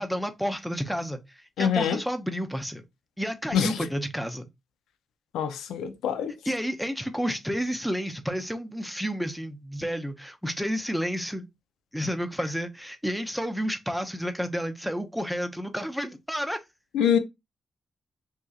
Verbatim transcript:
uma porta dentro de casa. E uhum. a porta só abriu, parceiro. E ela caiu pra dentro de casa. Nossa, meu pai. E aí a gente ficou os três em silêncio. Parecia um, um filme, assim, velho. Os três em silêncio. Sem saber o que fazer. E a gente só ouviu uns passos na casa dela. A gente saiu correndo no carro e foi para. Hum.